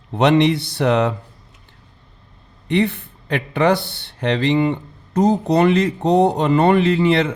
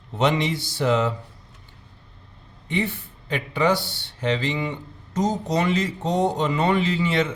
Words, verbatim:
One is uh, if a truss having two co- non-linear